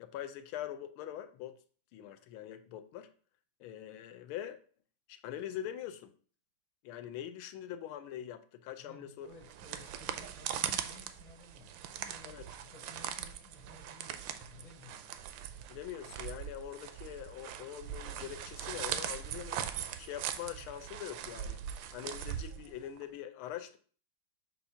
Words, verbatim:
yapay zeka robotları var. Bot diyeyim artık, yani botlar. Ee, ve analiz edemiyorsun. Yani neyi düşündü de bu hamleyi yaptı? Kaç hamle sonra? Evet. Evet. Bilemiyorsun yani, oradaki o, o gerekçesi ne? Onu algılayamıyorsun. Şey yapma şansın da yok yani. Analiz edecek bir elinde bir araç